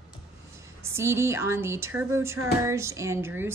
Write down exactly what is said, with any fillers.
C D on the turbocharged and Drew